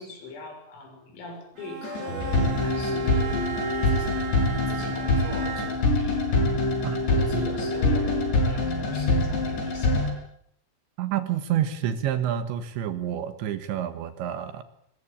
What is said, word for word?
主要嗯要对客户还是自己工作，可是有时候有同事在那里想。大部分时间呢，都是我对着我的